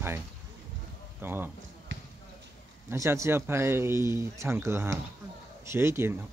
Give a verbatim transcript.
拍，懂哦？那下次要拍唱歌哈，学一点